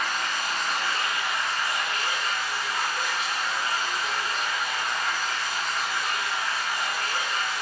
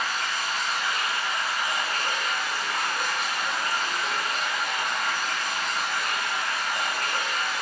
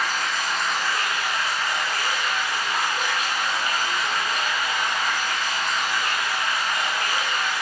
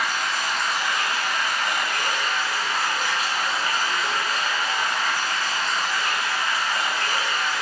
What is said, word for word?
(no speech)